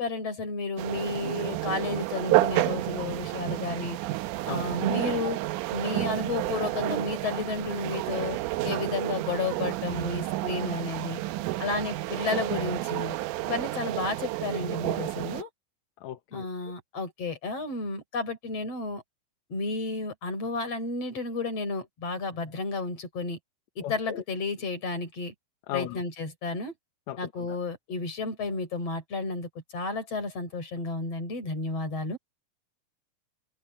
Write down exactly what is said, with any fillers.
చెప్పారండి అసలు మీరు మీ కాలేజీ చదువుకునే రోజులు విషయాలు గాని, అవును. ఆహ్, మీరు మీ అనుభవపూర్వకంగా మీ తల్లిదండ్రులు మీతో ఏ విధంగా గొడవ పడ్డము, ఈ స్క్రీన్ అనేది, అలానే పిల్లల గురించి ఇవన్నీ చాలా బా చెప్పారండి మీరసలు. ఓకే. ఓకే. ఆహ్, ఓకే. ఆహ్, హ్మ్. కాబట్టి నేను మీ అనుభవాలన్నిటిని గూడా నేను బాగా భద్రంగా ఉంచుకొని, ఓకే. ఇతరులకు తెలియచేయటానికి అవును. ప్రయత్నం చేస్తాను. నాకు తప్పకుండా. ఈ విషయంపై మీతో మాట్లాడినందుకు చాలా చాలా సంతోషంగా ఉందండి. ధన్యవాదాలు.